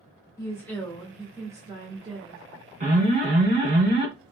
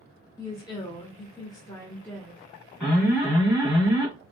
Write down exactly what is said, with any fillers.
He is ill and he thinks that I am dead.